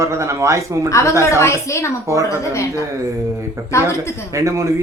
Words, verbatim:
நம்ம voice movement அவங்களோட வாய்ஸ்லயே நம்ம போடுறது வேண்டாம். இப்ப ரெண்டு மூணு